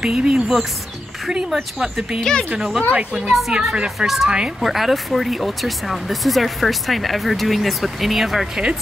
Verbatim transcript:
baby looks pretty much what the baby is gonna look like when we see it for the first time. We're at a forty ultrasound. This is our first time ever doing this with any of our kids.